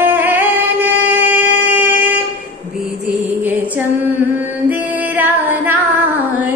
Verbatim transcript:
विजय चंद्र